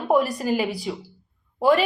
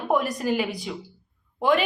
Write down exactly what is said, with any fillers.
പോലീസിന് ലഭിച്ചു. ഒരേ